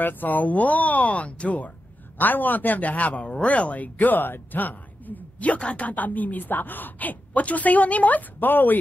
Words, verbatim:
It's a long tour. I want them to have a really good time. You can't count on me, mister. Hey, what you say your name was? Bowie.